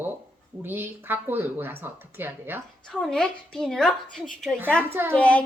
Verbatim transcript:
우리 갖고 놀고 나서 어떻게 해야 돼요? 손을 비누로 삼십 초 이상 깨